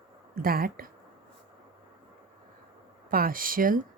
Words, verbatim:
that partial